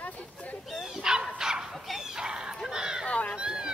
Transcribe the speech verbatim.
Okay, come on.